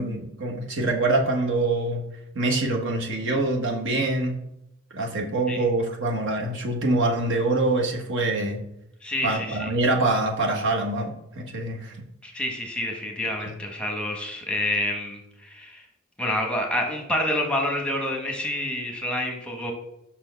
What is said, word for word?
Con- Si recuerdas cuando Messi lo consiguió también hace Sí, poco, vamos, la- su último Balón de Oro, ese fue, sí, pa- sí, para sí. mí era pa- para Haaland, vamos. Ese- Sí, sí, sí, definitivamente. O sea, los... em, bueno, algo, a- un par de los balones de oro de Messi son ahí un poco